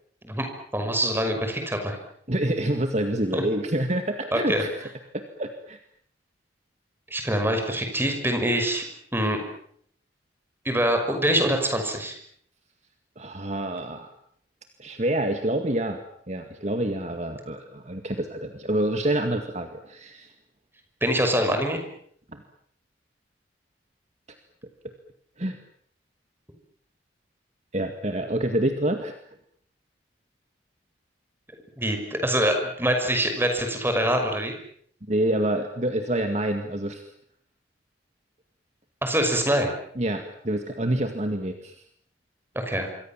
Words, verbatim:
Man muss so lange überlegt haben. Ich muss halt ein bisschen überlegen. Okay. Ich bin ein Mann, ich bin fiktiv. Bin ich mh, über, bin ich unter zwanzig? Ah, schwer, ich glaube ja. Ja, ich glaube ja, aber äh, man kennt das Alter nicht. Aber stell eine andere Frage. Bin ich aus einem Anime? Ja, ja, ja. Okay, für dich dran? Wie? Also, meinst du, ich werde es jetzt sofort erraten, oder wie? Nee, aber du- es war ja nein. Also, Achso, es ist nein. ja, du bist auch nicht aus dem Anime. Okay.